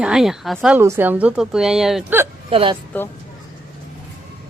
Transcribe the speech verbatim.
અહીંયા હા ચાલુ છે આમ જોતો તું અહીંયા કરાશ તો